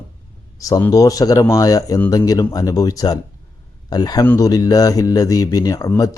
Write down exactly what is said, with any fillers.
സന്തോഷകരമായ എന്തെങ്കിലും അനുഭവിച്ചാൽ അൽഹംദുലില്ലാഹില്ലദീ ബിനിഅമതി